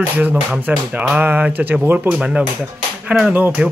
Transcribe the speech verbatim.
주셔서 너무 감사합니다. 아 진짜 제가 먹을 복이 많나 봅니다. 하나는 너무 배고